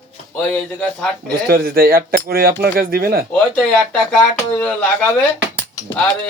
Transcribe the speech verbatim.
ওই এই জায়গায় ছাড়বে। বুঝতে পারছি। তাই একটা করে আপনার কাছে দিবে না? ওই তো একটা কাঠ লাগাবে আর